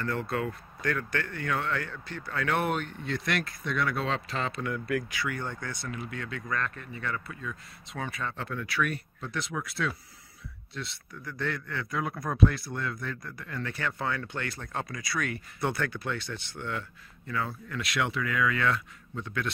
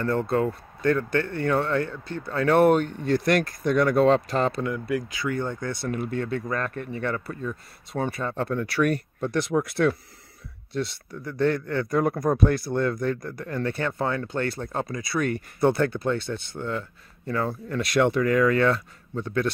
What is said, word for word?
and they'll go, they, they you know, I, I know you think they're going to go up top in a big tree like this and it'll be a big racket and you got to put your swarm trap up in a tree, but this works too. Just, they, if they're looking for a place to live, they, and they can't find a place like up in a tree, they'll take the place that's, uh, you know, in a sheltered area with a bit of